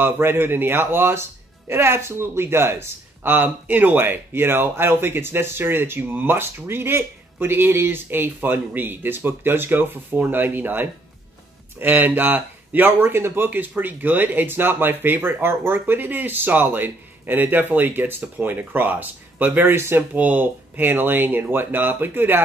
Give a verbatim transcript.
of Red Hood and the Outlaws? It absolutely does. Um, in a way, you know, I don't think it's necessary that you must read it, but it is a fun read. This book does go for four ninety-nine, and uh, the artwork in the book is pretty good. It's not my favorite artwork, but it is solid, and it definitely gets the point across. But very simple paneling and whatnot, but good